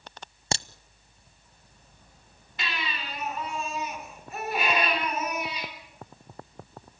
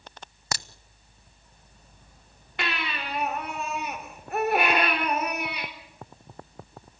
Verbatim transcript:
(no speech)